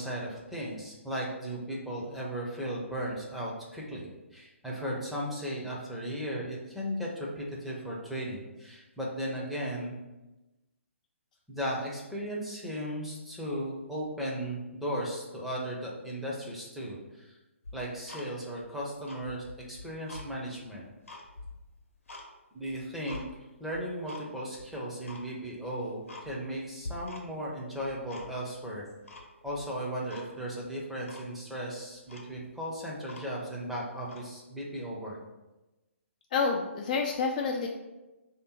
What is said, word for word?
side of things, like do people ever feel burnt out quickly? I've heard some say after a year it can get repetitive or draining, but then again, the experience seems to open doors to other d- industries too, like sales or customers experience management. Do you think learning multiple skills in B P O can make some more enjoyable elsewhere? Also, I wonder if there's a difference in stress between call center jobs and back office B P O work. Oh, there's definitely